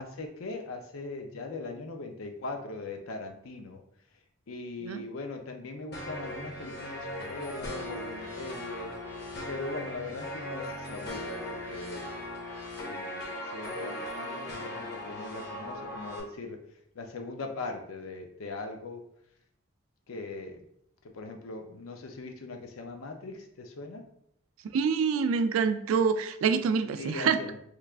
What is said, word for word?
¿Hace qué? Hace ya del año noventa y cuatro de Tarantino. Y ¿Ah? bueno, también me gustan algunas películas de superhéroes, algunas series, pero bueno, la verdad que no es algo que, que sea, no sé cómo decir, la segunda parte de, de algo que, que, por ejemplo, no sé si viste una que se llama Matrix, ¿te suena? Sí, me encantó. La he visto mil veces. Fíjate.